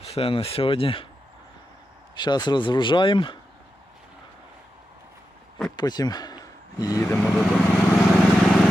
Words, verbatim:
Все на сьогодні. Зараз розгружаємо. І потім їдемо додому.